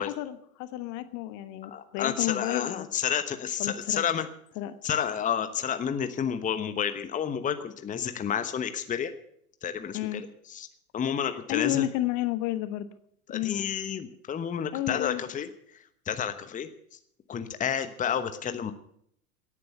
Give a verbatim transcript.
بس حصل حصل معاك مو يعني انا ضيعت اتسرق موبايل آه، و... اتسرقت اتس- ولا اتسرق من اتسرقت اتسرقت؟ اتسرق اه اتسرق مني اتنين موبا- موبايلين. اول موبايل كنت نازل كان معايا سوني اكسبيريا، تقريبا اسمه كده. امم المهم انا كنت ايوه انا نازل كان معايا الموبايل ده برضو. امم قديم. فالمهم انا كنت قاعد قوي على قوي. كافيه، كنت قاعد على كافيه، وكنت قاعد بقى وبتكلم